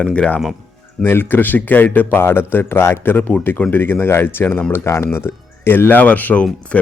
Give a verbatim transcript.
ഗ്രാമം. നെൽകൃഷിക്കായിട്ട് പാടത്ത് ട്രാക്ടർ പൂട്ടിക്കൊണ്ടിരിക്കുന്ന കാഴ്ചയാണ് നമ്മൾ കാണുന്നത്. എല്ലാ വർഷവും